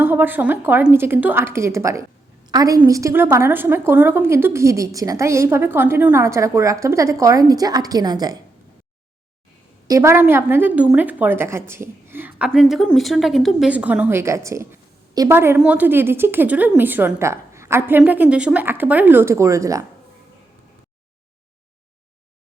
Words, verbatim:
হওয়ার সময় কড়াইয়ের নিচে কিন্তু আটকে যেতে পারে। আর এই মিষ্টিগুলো বানানোর সময় কোনো রকম কিন্তু ঘি দিচ্ছি না, তাই এইভাবে কন্টিনিউ নাড়াচাড়া করে রাখতে হবে যাতে কড়াইয়ের নিচে আটকে না যায়। এবার আমি আপনাদের দু মিনিট পরে দেখাচ্ছি। আপনারা দেখুন মিশ্রণটা কিন্তু বেশ ঘন হয়ে গেছে। এবার এর মধ্যে দিয়ে দিচ্ছি খেজুরের মিশ্রণটা, আর ফ্লেমটা কিন্তু এই সময় একেবারে লোতে করে দিলাম।